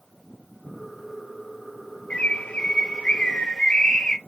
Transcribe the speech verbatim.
(no speech)